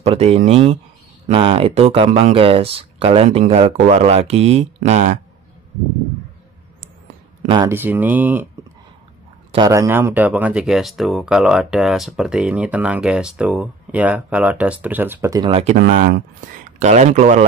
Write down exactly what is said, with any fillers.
seperti ini. Nah itu gampang guys, kalian tinggal keluar lagi. Nah nah di sini caranya mudah banget ya guys. Tuh kalau ada seperti ini tenang guys, tuh ya kalau ada tulisan seperti ini lagi tenang, kalian keluar